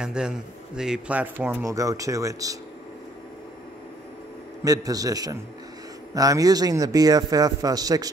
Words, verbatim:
and then the platform will go to its mid position. Now I'm using the B F F uh, six